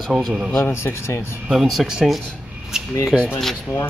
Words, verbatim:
Holes are those? eleven sixteenths. eleven sixteenths? Let me okay. explain this more.